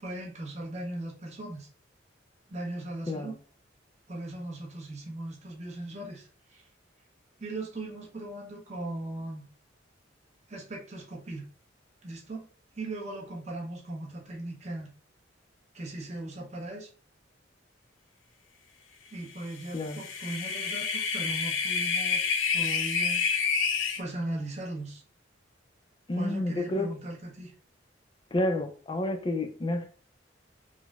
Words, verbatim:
pueden causar daño en las personas, daños a la claro. salud. Por eso nosotros hicimos estos biosensores. Y lo estuvimos probando con espectroscopía. ¿Listo? Y luego lo comparamos con otra técnica que sí se usa para eso. Y pues ya claro. obtuvimos los datos, pero no pudimos todavía pues analizarlos. Por eso mm, quería preguntarte a ti. Claro, ahora que me has